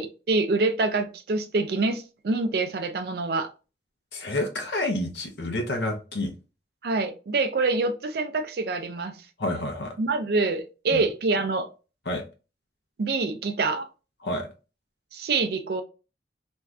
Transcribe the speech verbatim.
一売れた楽器としてギネス認定されたものは？世界一売れた楽器。はい。で、これよっつ選択肢があります。はいはいはい。まず、うん。A、ピアノ。はい。B、ギター。はい。C、リコ